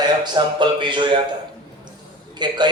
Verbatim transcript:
example બી જોયા હતા કે કઈ